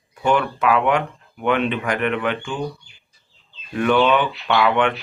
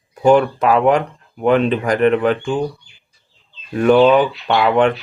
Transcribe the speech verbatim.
four power one divided by two, log power